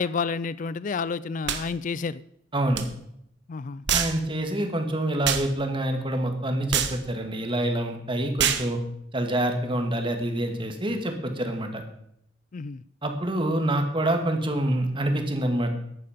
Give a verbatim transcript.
ఇవ్వాలనేటువంటిది ఆలోచన ఆయన చేశారు. అవును. ఆహా! ఆయన చేసి కొంచెం ఇలా విపులంగా ఆయన కూడా మొత్తం అన్నీ చెప్పొచ్చారండి. ఇలా ఇలా ఉంటాయి. కొంచెం చాలా జాగ్రత్తగా ఉండాలి. అది ఇది అని చేసి చెప్పుకొచ్చారనమాట. హుహు. అప్పుడు నాకు కూడా కొంచెం అనిపించిందనమాట.